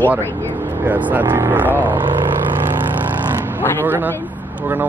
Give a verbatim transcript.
Water. Yeah, it's not deep at all. We're gonna we're gonna